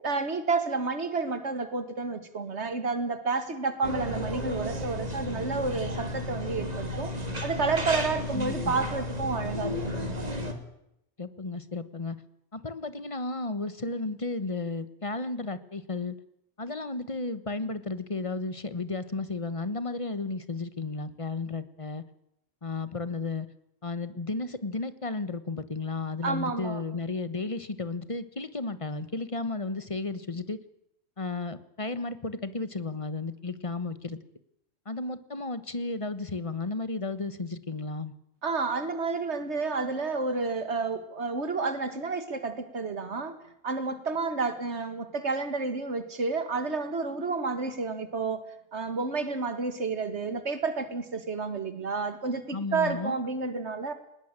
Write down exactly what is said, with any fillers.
அ நீட்டா சில மணிகள் மட்டும் அதுல கோத்துட்டோம்னு வச்சுக்கோங்களேன். இது அந்த பிளாஸ்டிக் டப்பா மேல அந்த மணிகள் உரச, உரச அது நல்ல ஒரு சத்தத்த வந்து ஏற்படுத்தும். அது கலர் கலரா இருக்கும்பொழுது பார்க்கறதுக்கும் அழகா இருக்கும். சிறப்புங்க, சிறப்புங்க. அப்புறம் பார்த்தீங்கன்னா, ஒரு சிலர் வந்துட்டு இந்த கேலண்டர் அட்டைகள், அதெல்லாம் வந்துட்டு பயன்படுத்துறதுக்கு ஏதாவது விஷயம் வித்தியாசமா செய்வாங்க. அந்த மாதிரி எதுவும் நீங்க செஞ்சிருக்கீங்களா? கேலண்டர் அட்டை, அ அப்புறம் அந்த அந்த தினச தின கேலண்டர் இருக்கும் பார்த்தீங்களா? அதுல வந்துட்டு ஆமாமா. நெறைய டெய்லி ஷீட்ட வந்துட்டு கிழிக்க மாட்டாங்க. கிழிக்காம அத வந்து சேகரிச்சு வச்சுட்டு, அ கயிறு மாரி போட்டு கட்டி வச்சுருவாங்க. அத வந்து கிழிக்காம வைக்கிறதுக்கு. அத மொத்தமா வச்சு ஏதாவது செய்வாங்க. அந்த மாரி ஏதாவது செஞ்சிருக்கீங்களா? ஆ அந்த மாதிரி வந்து அதுல ஒரு அ அ உருவம் அது நான் சின்ன வயசுல கத்துக்கிட்டது தான். அந்த மொத்தமா அந்த அ மொத்த கேலண்டர் இதையும் வச்சு, அதுல வந்து ஒரு உருவம் மாதிரி செய்வாங்க. இப்போ அ பொம்மைகள் மாதிரி செய்றது, இந்த பேப்பர் கட்டிங்ஸ்ல செய்வாங்க இல்லீங்களா? அது கொஞ்சம் திக்கா ஆமாமா. இருக்கும் அப்படிங்கிறதுனால